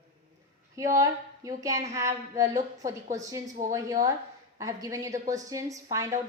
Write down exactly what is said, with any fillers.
Here you can have a look for the questions over here. I have given you the questions. Find out